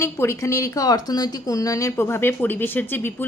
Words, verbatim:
পরীক্ষা নিরীক্ষা অর্থনৈতিক উন্নয়নের প্রভাবে পরিবেশের যে বিপুল